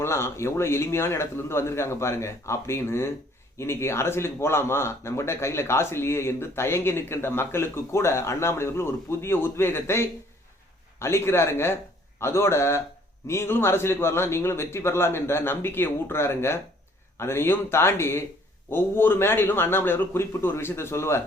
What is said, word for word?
எவ்வளோ எளிமையான இடத்துலேருந்து வந்திருக்காங்க பாருங்க அப்படின்னு இன்னைக்கு அரசியலுக்கு போகலாமா, நம்மகிட்ட கையில் காசு இல்லையே என்று தயங்கி நிற்கின்ற மக்களுக்கு கூட அண்ணாமலை அவர்கள் ஒரு புதிய உத்வேகத்தை அளிக்கிறாருங்க. அதோட நீங்களும் அரசியலுக்கு வரலாம், நீங்களும் வெற்றி பெறலாம் என்ற நம்பிக்கையை ஊட்டுறாருங்க. அதனையும் தாண்டி ஒவ்வொரு மேடையிலும் அண்ணாமலை அவர்கள் குறிப்பிட்டு ஒரு விஷயத்தை சொல்லுவார்.